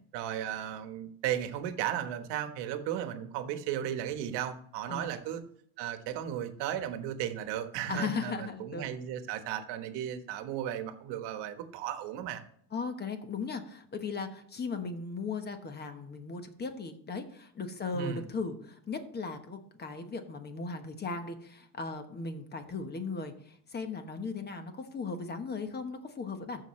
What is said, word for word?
Rồi, ờ, tiền thì không biết trả làm làm sao, thì lúc trước thì mình cũng không biết xê ô đê là cái gì đâu, họ nói là Ồ. cứ, ờ, sẽ có người tới rồi mình đưa tiền là được, đó, cho nên mình cũng Được. hay sợ sệt rồi này kia, sợ mua về mà không được rồi về vứt bỏ uổng lắm mà. Ơ, cái này cũng đúng nha. Bởi vì là khi mà mình mua ra cửa hàng, mình mua trực tiếp thì đấy, được sờ, được Ừm. thử, nhất là cái cái việc mà mình mua hàng thời trang đi, ờ, mình phải thử lên người xem là nó như thế nào, nó có phù hợp với dáng người hay không, nó có phù hợp với bản